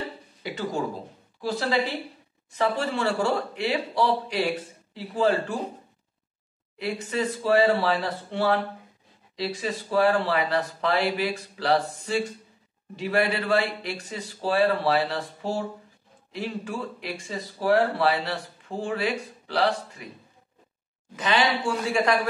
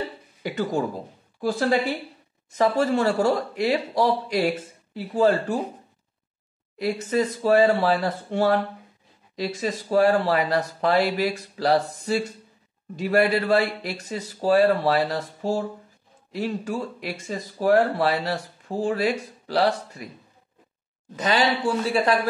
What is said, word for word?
একটু করব। কোশ্চেনটা কি, সাপোজ মনে করো F of x equal to x square minus one x square minus five x plus six divided by x square minus four into x square minus four x plus three. ধ্যান কোন দিকে থাকবে?